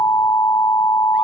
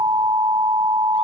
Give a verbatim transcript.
(no speech)